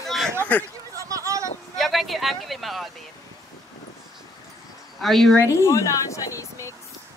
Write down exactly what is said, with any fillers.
You're going to give, I'm giving my all, babe. Are you ready? Hold on, Shanice, mix.